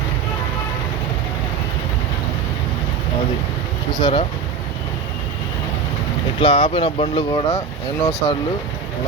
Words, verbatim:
అది చూసారా, ఇట్లా ఆపిన బండ్లు కూడా ఎన్నోసార్లు